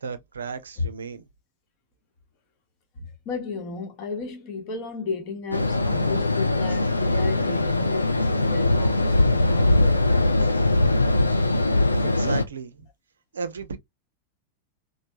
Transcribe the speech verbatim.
the cracks remain. But you know, I wish people on dating apps understood that they are dating with real hearts, not profiles. Exactly. Every pe-